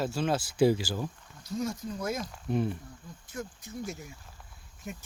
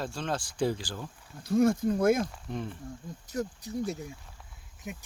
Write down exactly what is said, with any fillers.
눈 왔을 때 여기서. 아, 눈 왔는 거예요? 응. 어, 그럼 찍은 게 저기.